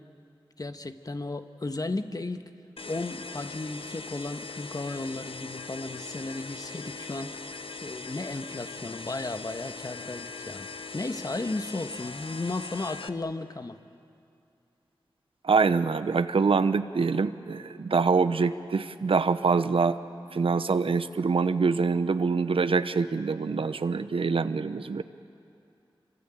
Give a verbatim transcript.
gerçekten o özellikle ilk on hacmi yüksek olan Türk Hava Yolları gibi falan hisselere girseydik şu an e, ne enflasyonu, baya baya kârdaydık yani. Neyse hayırlısı olsun. Bundan sonra akıllandık ama. Aynen abi, akıllandık diyelim. Daha objektif, daha fazla finansal enstrümanı göz önünde bulunduracak şekilde bundan sonraki eylemlerimiz